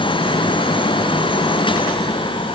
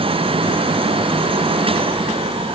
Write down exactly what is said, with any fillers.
(no speech)